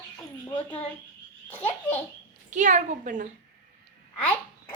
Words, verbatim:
কি আর করবে না?